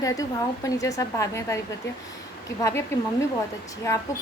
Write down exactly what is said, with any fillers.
रहती हूँ वहाँ पर नीचे सब भाभियाँ तारीफ़ करती हैं कि भाभी आपकी मम्मी बहुत अच्छी है, आपको